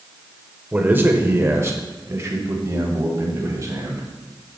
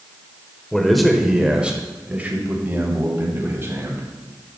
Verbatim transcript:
"What is it?" he asked, as she put the envelope into his hand.